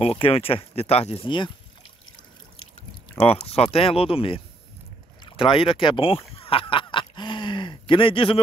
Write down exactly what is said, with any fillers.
Coloquei ontem de tardezinha. Ó, só tem a lodo mesmo. Traíra que é bom. Que nem diz o meu